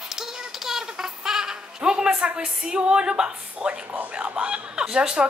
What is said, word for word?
Vamos começar com esse olho bafônico, meu amor. Já estou